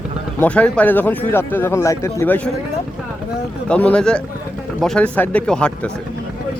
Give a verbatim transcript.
মশারির পারে যখন শুই রাত্রে যখন লাইট টাইট লিবাই শুই তখন মনে হয় যে মশারির সাইড দিয়ে কেউ হাঁটতেছে।